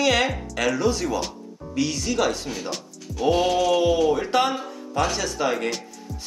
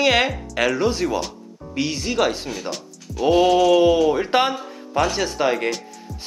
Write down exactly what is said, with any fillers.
에 엘로지와 미지가 있습니다. 오, 일단 반체스타에게